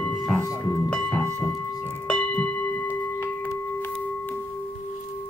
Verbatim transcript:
Satu, satu.